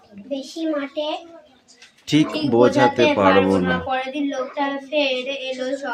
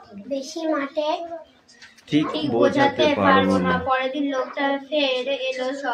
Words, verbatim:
বেশি মাঠে ঠিক বোঝাতে পারবো না। পরের দিন লোকটা এসে এলো।